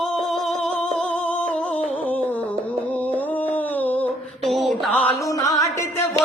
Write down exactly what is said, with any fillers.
తూటాలు నాటితే